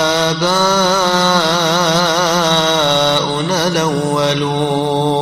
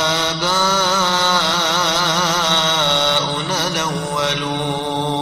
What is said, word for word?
آباؤنا الأولون